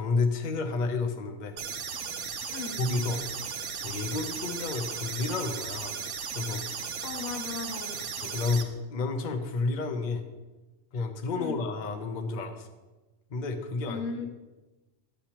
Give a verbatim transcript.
광대 책을 하나 읽었었는데 거기서 예금 통장을 굴리라는 거야. 그래서 어 맞아 맞아. 나는, 나는 처음에 굴리라는 게 그냥 응. 들어놓으라는 건 줄 알았어. 근데 그게 아니고 음.